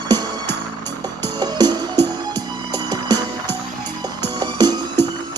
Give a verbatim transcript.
(no speech)